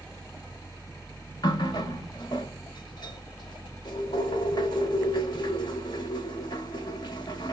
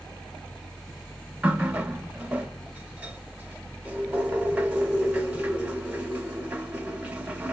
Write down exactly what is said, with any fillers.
(no speech)